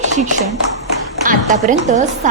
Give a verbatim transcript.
शिक्षण आतापर्यंत